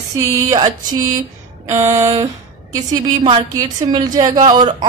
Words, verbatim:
सी अच्छी आ, किसी भी मार्केट से मिल जाएगा और